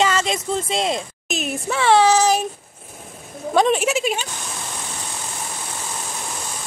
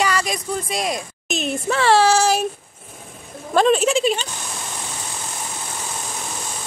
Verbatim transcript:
आ गए स्कूल से। स्माइल। मनु इधर देखो यहाँ।